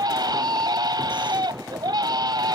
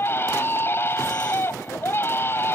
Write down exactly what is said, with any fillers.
(no speech)